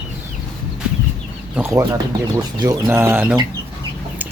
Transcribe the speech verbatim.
Nakuha natin kay Boss Joe na ano,